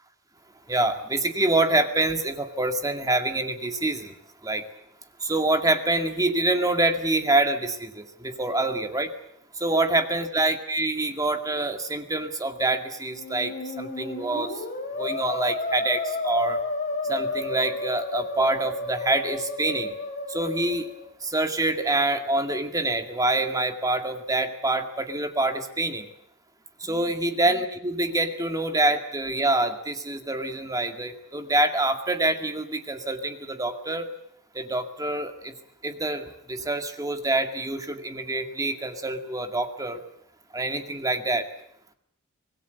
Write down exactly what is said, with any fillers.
Yeah, basically what happens if a person having any diseases, like, so what happened, he didn't know that he had a diseases before earlier, right? So what happens, like, he got uh, symptoms of that disease, like something was going on, like headaches, or something like uh, a part of the head is paining. So he searched it uh, on the internet, why my part of that part particular part is paining. So he then he will be get to know that uh, yeah, this is the reason why the, so that after that he will be consulting to the doctor. The doctor, if if the research shows that you should immediately consult to a doctor or anything like that.